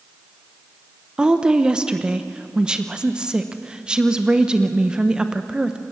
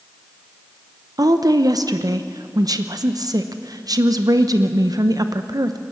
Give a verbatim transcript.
All day yesterday, when she wasn't sick, she was raging at me from the upper berth.